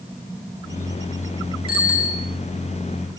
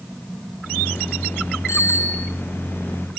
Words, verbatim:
(no speech)